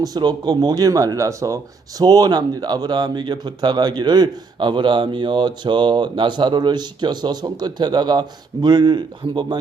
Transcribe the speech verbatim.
스럽고 목이 말라서 소원합니다. 아브라함에게 부탁하기를 아브라함이여 저 나사로를 시켜서 손끝에다가 물 한 번만